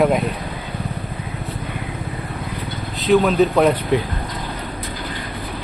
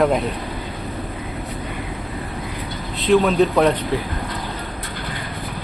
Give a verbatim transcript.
आहे शिव मंदिर पळसपे.